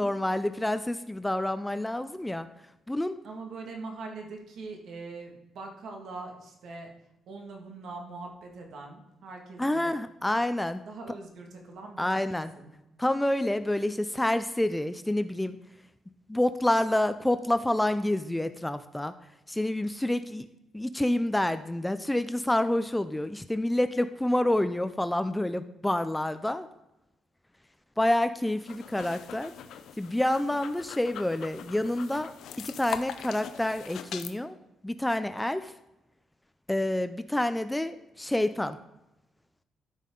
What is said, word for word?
Normalde prenses gibi davranman lazım ya. Bunun Ama böyle mahalledeki e, bakkalla işte onunla bununla muhabbet eden, herkesle ha, aynen. daha Ta- özgür takılan bir aynen. tipsin. Tam öyle böyle işte serseri işte ne bileyim botlarla kotla falan geziyor etrafta. İşte ne bileyim sürekli içeyim derdinde. Sürekli sarhoş oluyor. İşte milletle kumar oynuyor falan böyle barlarda. Bayağı keyifli bir karakter. İşte bir yandan da şey böyle yanında iki tane karakter ekleniyor. Bir tane elf, e, bir tane de şeytan.